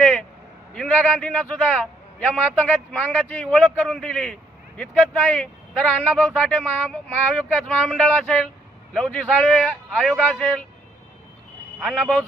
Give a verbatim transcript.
इंदिरा गांधींना सुद्धा या महात्मा मांगाची ओळख करून दिली। इतकंच नाही तर अण्णाभाऊ साठे महा महाविकास महामंडळ असेल, लवजी साळवे आयोग असेल, अण्णाभाऊ